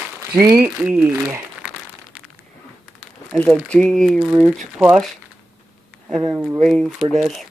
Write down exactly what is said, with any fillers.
G E. It's a G E Roots plush. I've been waiting for this